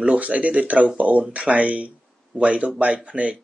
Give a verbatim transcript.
lúa ấy để trâu bồn thay vậy tôi bay này